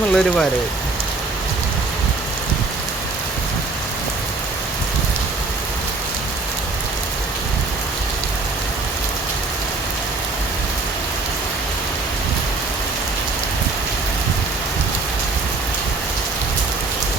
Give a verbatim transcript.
ഉള്ളൊരു പാര്.